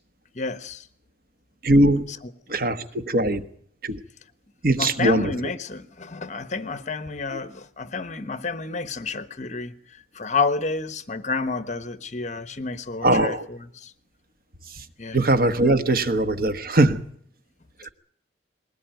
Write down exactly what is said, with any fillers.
Yes. You So have to try it too. my It's family wonderful. makes it. I think my family, uh, my family, my family makes some charcuterie for holidays. My grandma does it. She, uh, she makes a little tray Oh, for us. Yeah. you have a real treasure over there.